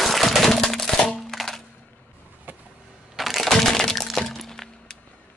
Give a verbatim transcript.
(no speech)